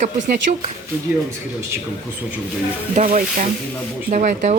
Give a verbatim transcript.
Капуснячок. Тоді я вам з хрящиком кусочок даю. Давайте. Давайте.